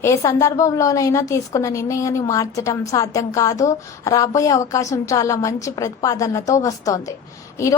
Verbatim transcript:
ఏ సందర్భంలోనైనా తీసుకున్న నిర్ణయాన్ని మార్చడం సాధ్యం కాదు. రాబోయే అవకాశం చాలా మంచి ప్రతిపాదనలతో వస్తోంది.